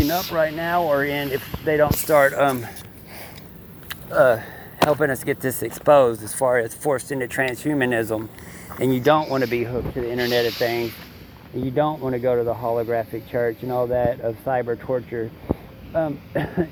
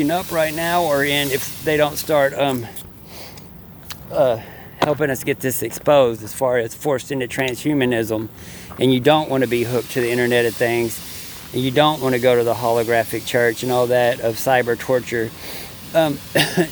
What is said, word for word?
up right now, or in if they don't start um, uh, helping us get this exposed as far as forced into transhumanism. And you don't want to be hooked to the Internet of Things, and you don't want to go to the holographic church and all that of cyber torture. Um,